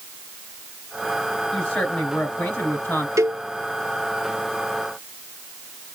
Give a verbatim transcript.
You certainly were acquainted with Tonka.